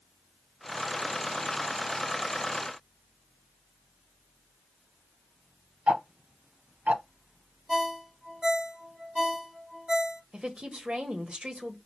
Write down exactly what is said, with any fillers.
If it keeps raining, the streets will